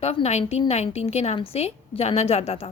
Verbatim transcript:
Of nineteen nineteen के नाम से जाना जाता था।